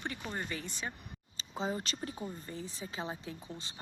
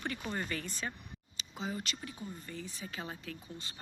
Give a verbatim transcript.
tipo de convivência, qual é o tipo de convivência que ela tem com os pais.